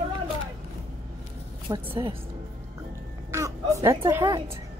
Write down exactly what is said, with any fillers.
What's this? That's a hat.